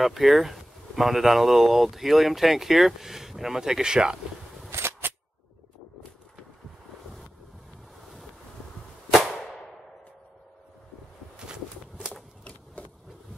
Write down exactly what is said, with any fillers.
Up here, mounted on a little old helium tank here, and I'm going to take a shot.